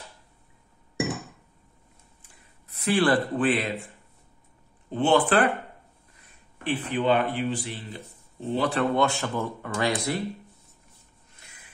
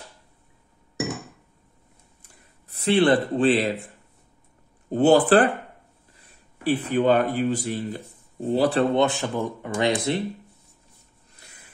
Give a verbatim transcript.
filled with water. If you are using water washable resin,